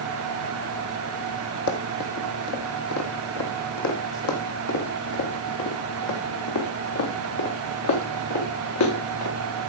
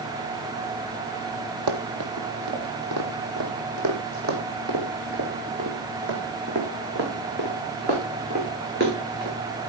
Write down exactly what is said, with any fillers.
(no speech)